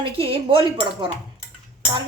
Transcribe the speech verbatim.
இன்னைக்கு போலி போட போகிறோம்.